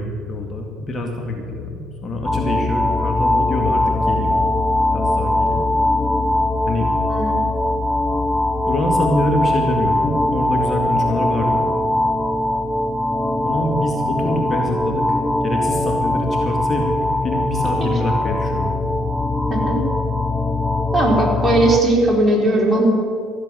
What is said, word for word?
Yolda biraz daha gidiyor. Sonra açı değişiyor. Kartal gidiyordu, artık geliyor. Biraz daha geliyor. Hani duran sahnelere bir şey demiyorum. Orada güzel konuşmalar vardı. Ama biz oturduk ve hesapladık. Gereksiz sahneleri çıkartsaydık film bir saat yirmi dakikaya düşüyor. Tamam bak, bu eleştiriyi kabul ediyorum ama